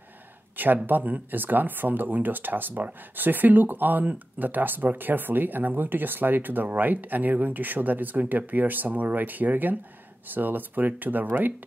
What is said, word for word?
Chat button is gone from the Windows taskbar. So if you look on the taskbar carefully, and I'm going to just slide it to the right, and you're going to show that it's going to appear somewhere right here again. So let's put it to the right,